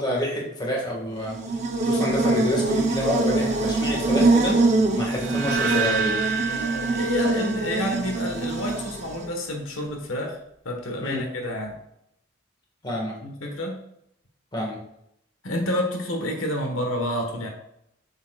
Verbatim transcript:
ريحه فراخ او خصوصا مثلا الناس كل تلاقي واخده ريحه تشويح الفراخ كده مع حته المشروم الصغيرين. هي يعني بيبقى ال- الوايت صوص معمول بس بشوربة فراخ، فبتبقى باينة كده يعني. فاهم. الفكرة. فاهم. انت بقى بتطلب ايه كده من بره بقى على طول يعني؟